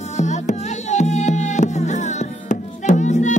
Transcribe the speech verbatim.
(no speech)